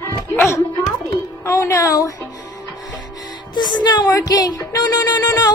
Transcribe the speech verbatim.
Oh, oh no. This is not working. No, no, no, no, no.